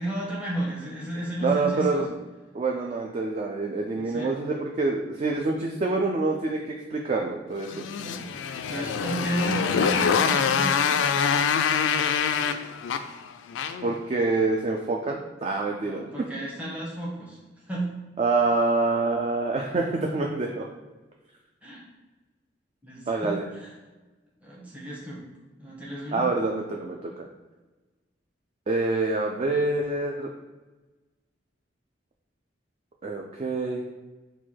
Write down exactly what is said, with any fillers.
Tengo otro mejor, ese, ese, ese no No, es tan no, chistoso. pero bueno, no, entonces ya, e- eliminemos Sí, ese porque si es un chiste bueno, uno no tiene que explicarlo. Entonces, pues, entonces, ok. porque se enfoca. Ah, mentira. Porque ahí están los focos. Ah, no me dejo. Listo. Hágale. Eh, Sigues tú. ¿No tienes Ah, uno? verdad, me toca, me toca. Eh, a ver. eh, ok.